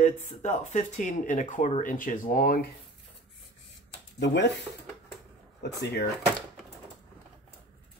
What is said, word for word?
It's about fifteen and a quarter inches long. The width, let's see here.